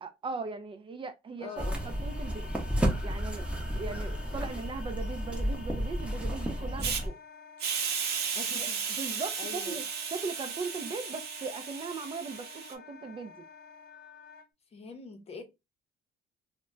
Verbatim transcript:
اه يعني هي هي شبه خرطوم البيت، يعني يعني طالع منها بزابيز بزابيز بزابيز البزابيز دي كلها بتفوق بالظبط شكل شكل كرتونة البيت، بس اكنها معموله بالبسكوت كرتونة البيت دي. فهمت. ايه